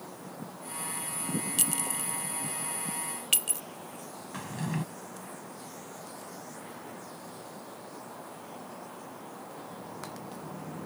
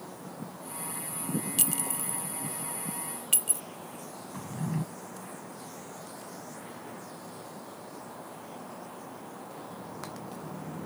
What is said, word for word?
(no speech)